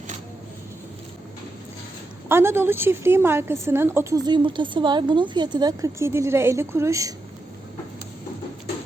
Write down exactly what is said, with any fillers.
Anadolu Çiftliği markasının otuzlu yumurtası var. Bunun fiyatı da kırk yedi lira elli kuruş.